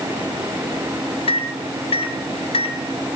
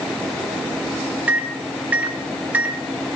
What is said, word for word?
(no speech)